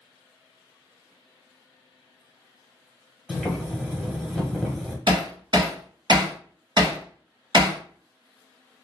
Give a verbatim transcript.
(no speech)